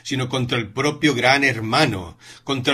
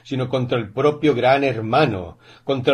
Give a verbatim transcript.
sino contra el propio gran hermano, contra